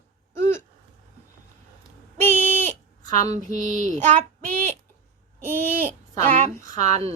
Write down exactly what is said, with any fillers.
บีคัมภีร์กับบีอีสำคัญ